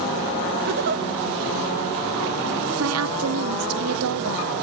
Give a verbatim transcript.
My afternoons to be a dull one.